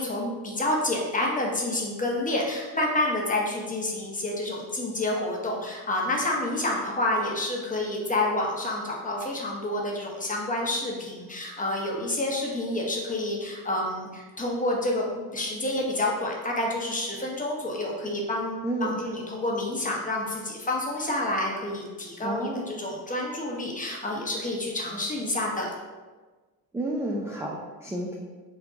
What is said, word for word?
从比较简单的进行跟练，慢慢的再去进行一些这种进阶活动啊。那像冥想的话，也是可以在网上找到非常多的这种相关视频，呃，有一些视频也是可以，呃，通过这个时间也比较短，大概就是十分钟左右，可以帮帮助嗯，你通过冥想让自己放松下来，可以提高你的这哦。种专注力，啊，也是可以去尝试一下的。嗯，好，行。